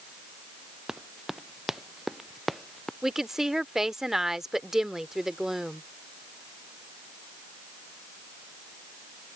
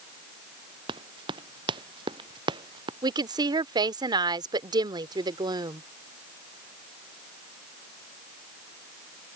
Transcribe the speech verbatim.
We could see her face and eyes but dimly through the gloom.